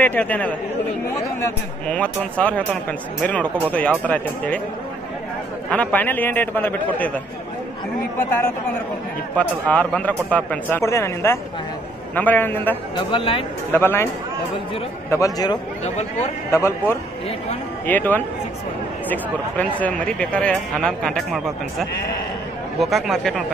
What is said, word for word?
Rate ಹೇಳ್ತೇನೆ ಅದು ಮೂವತ್ತೊಂದು ಸಾವಿರ ಹೇಳ್ತಾನೆ ಫ್ರೆಂಡ್ಸ್. ಮರಿ ನೋಡ್ಕೋಬಹುದು ಯಾವ ತರ ಐತೆ ಅಂತೇಳಿ. ಅಣ್ಣ ಫೈನಲ್ ಏನ್ ರೇಟ್ ಬಂದ್ರೆ ಬಿಟ್ಕೊಡ್ತಿದ್ದ? ಇಪ್ಪತ್ತ ಆರು ಬಂದ್ರೆ ಕೊಡ್ತಾ ಫ್ರೆಂಡ್ಸ್. ಕೊಡ್ದೆ ನನ್ನಿಂದ ನಂಬರ್ ಹೇಳ ನಿಂದ? Double nine double nine double zero double zero double four double four eight one eight one six one six four friends. ಮರಿ ಬೇಕಾದ್ರೆ ಅಣ್ಣ ಕಾಂಟ್ಯಾಕ್ಟ್ ಮಾಡ್ಬೋದು ಫ್ರೆಂಡ್ಸ್. ಗೋಕಾಕ್ ಮಾರ್ಕೆಟ್